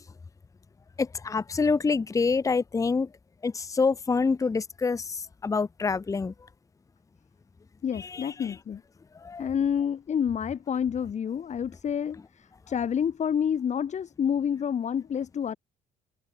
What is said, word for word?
It's absolutely great, I think. It's so fun to discuss about traveling. Yes, definitely. And in my point of view, I would say traveling for me is not just moving from one place to